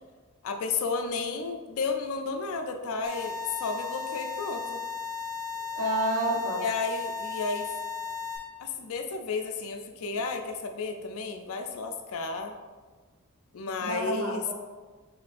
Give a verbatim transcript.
A pessoa nem deu, não mandou nada, tá? É só me bloqueou e pronto. Ah, E tá. aí, e aí, assim, dessa vez, assim, eu fiquei, ai, quer saber também? Vai se lascar. Vai Mas, nada.